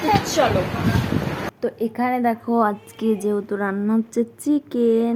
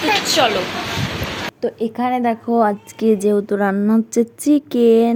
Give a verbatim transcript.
চলো। তো এখানে দেখো আজকে যেহেতু রান্না হচ্ছে চিকেন,